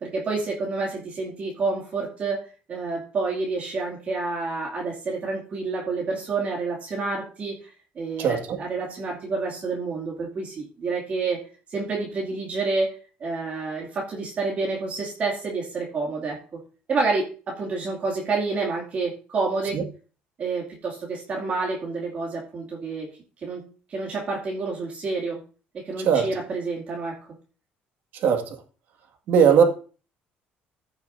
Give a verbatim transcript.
Perché poi secondo me se ti senti comfort, ehm, poi riesci anche a ad essere tranquilla con le persone, a relazionarti, ehm, Certo. a relazionarti col resto del mondo. Per cui sì, direi che sempre di prediligere, ehm, il fatto di stare bene con se stesse e di essere comode, ecco. E magari appunto ci son cose carine, ma anche Sì. comode, ehm, piuttosto che star male con delle cose appunto che che che non che non ci appartengono sul serio e che non ci Certo. rappresentano, ecco. Certo. Beh, allo